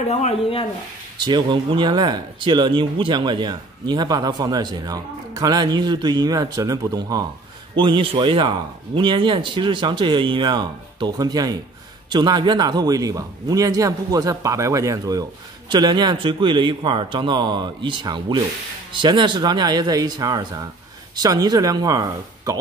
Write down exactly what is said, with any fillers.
两万银元的。结婚五年来借了你五千块钱，你还把它放在心上，看来你是对银元真的不懂行。我跟你说一下，五年前其实像这些银元啊都很便宜，就拿冤大头为例吧，五年前不过才八百块钱左右，这两年最贵的一块涨到一千五六，现在市场价也在一千二三。像你这两块高。